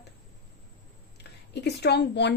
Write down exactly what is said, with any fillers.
एक strong bond